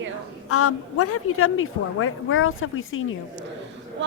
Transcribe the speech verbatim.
Um, what have you done before? Where, where else have we seen you?